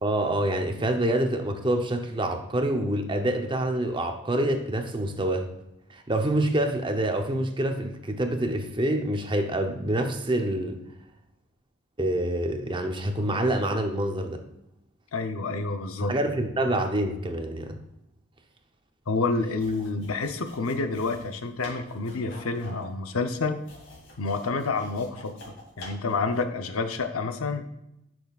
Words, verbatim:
اه اه يعني افيهات بجد بتبقى مكتوبه بشكل عبقري، والاداء بتاعها لازم يبقى عبقري بنفس مستواه. لو في مشكله في الاداء او في مشكله في كتابه الافيه، مش هيبقى بنفس ال آه، يعني مش هيكون معلق معانا بالمنظر ده. ايوه ايوه حاجه بالظبط. انا فهمتها بعدين كمان يعني. هو ال... ال... بحس الكوميديا دلوقتي عشان تعمل كوميديا في فيلم او مسلسل معتمدة على المواقف اكتر. يعني انت ما عندك اشغال شقة مثلا،